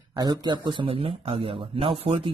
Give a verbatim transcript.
I hope कि आपको समझ में आ गया होगा। Now fourth